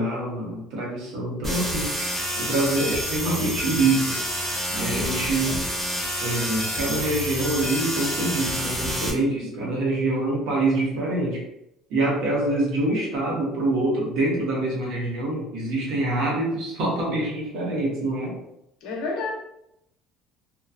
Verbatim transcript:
uma tradição. Então, assim, o Brasil é extremamente rico, né? A gente, é, cada região ali tem seu ritmo, como você disse, cada região é um país diferente. E até às vezes de um estado para o outro, dentro da mesma região, existem hábitos totalmente diferentes, não é? É verdade.